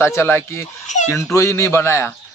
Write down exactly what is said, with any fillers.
पता चला कि इंट्रो ही नहीं बनाया।